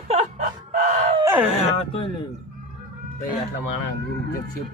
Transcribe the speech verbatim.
આ તો નહીં. તો આટલા માણા